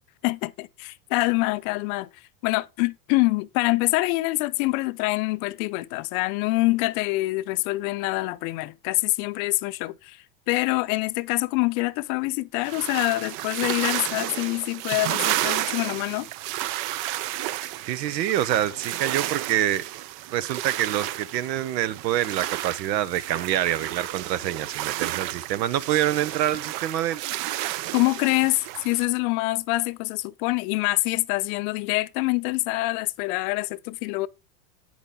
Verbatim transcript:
Calma, calma. Bueno, para empezar ahí en el S A T siempre te traen vuelta y vuelta, o sea, nunca te resuelven nada a la primera, casi siempre es un show. Pero en este caso, como quiera, te fue a visitar, o sea, después de ir al S A T, sí, sí fue a visitar mucho buena mano. Sí, sí, sí, o sea, sí cayó porque resulta que los que tienen el poder y la capacidad de cambiar y arreglar contraseñas y meterse al sistema no pudieron entrar al sistema de él. ¿Cómo crees? Si eso es lo más básico, se supone, y más si estás yendo directamente al S A T a esperar a hacer tu filo.